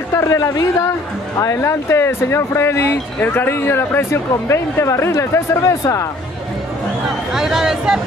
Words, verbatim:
De la vida, adelante señor Freddy, el cariño, el aprecio con veinte barriles de cerveza. Agradecer